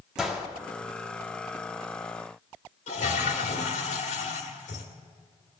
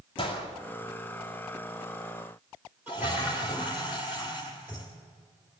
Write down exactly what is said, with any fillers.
(no speech)